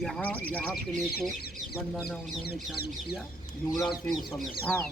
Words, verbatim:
यहाँ यहाँ किले को बनवाना उन्होंने चालू किया युवराज थे उस समय। हाँ।